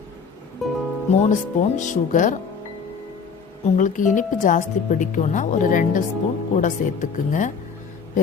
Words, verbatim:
மூணு spoon sugar. உங்களுக்கு இனிப்பு ஜாஸ்தி பிடிக்கும்னா ஒரு ரெண்டு ஸ்பூன் கூட சேர்த்துக்குங்க.